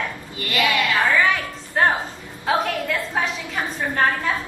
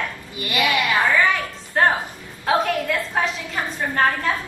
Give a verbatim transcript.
Yeah, all right. So, okay, this question comes from Not Enough